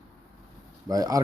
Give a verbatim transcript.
Bij